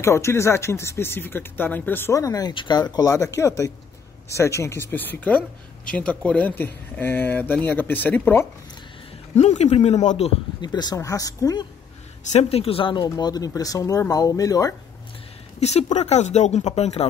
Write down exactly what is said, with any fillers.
Aqui, ó, utilizar a tinta específica que está na impressora, né? A gente colada aqui, ó, tá certinho aqui especificando. Tinta corante é, da linha H P Série Pro. Nunca imprimir no modo de impressão rascunho. Sempre tem que usar no modo de impressão normal ou melhor. E se por acaso der algum papel encravado